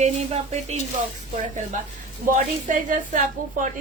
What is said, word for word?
নিবা তিন বক্স করে ফেলবা। বডি সাইজ আছে আপু ফর্টি